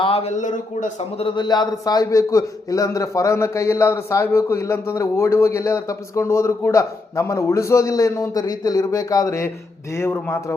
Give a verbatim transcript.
ನಾವೆಲ್ಲರೂ ಕೂಡ ಸಮುದ್ರದಲ್ಲಿ ಆದ್ರೆ ಸಾಯ್ಬೇಕು, ಇಲ್ಲಾಂದ್ರೆ ಫರೋನ ಕೈಯಲ್ಲಾದ್ರೆ ಸಾಯ್ಬೇಕು, ಇಲ್ಲಂತಂದ್ರೆ ಓಡಿ ಹೋಗಿ ಎಲ್ಲಾದ್ರೂ ತಪ್ಪಿಸ್ಕೊಂಡು ಹೋದ್ರೂ ಕೂಡ ನಮ್ಮನ್ನು ಉಳಿಸೋದಿಲ್ಲ ಎನ್ನುವಂಥ ರೀತಿಯಲ್ಲಿ ಇರಬೇಕಾದ್ರೆ ದೇವರು ಮಾತ್ರ